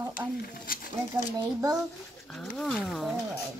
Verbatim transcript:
Oh, and there's a label. Oh.